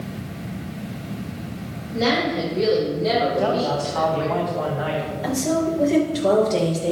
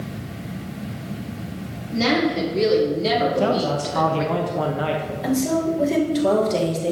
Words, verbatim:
Nan had really never believed. That's how he went one night. And so, within twelve days, they